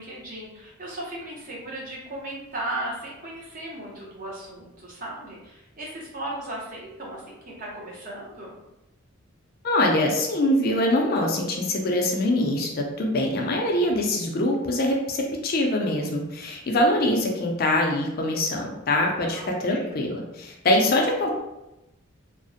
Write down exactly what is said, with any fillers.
LinkedIn. Eu só fico insegura de comentar sem conhecer muito do assunto, sabe? Esses fóruns aceitam assim quem está começando? Olha, sim, viu? É normal sentir insegurança no início, tá tudo bem. A maioria desses grupos é receptiva mesmo e valoriza quem tá ali começando, tá? Pode Ah, ficar ok. tranquila. Daí só de acom-